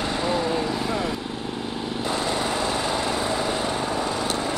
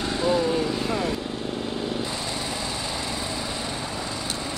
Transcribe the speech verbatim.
Oh, son.